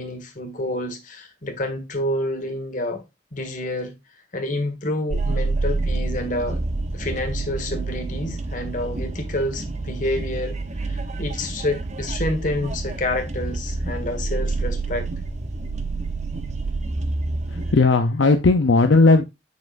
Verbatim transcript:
meaningful goals, the controlling uh, desire, and improve mental peace and uh, financial stabilities and uh, ethical behavior. It stre- strengthens the characters and uh, self-respect. Yeah, I think modern life